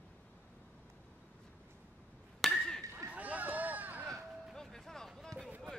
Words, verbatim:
형 괜찮아. 원하는 대로 온 거야.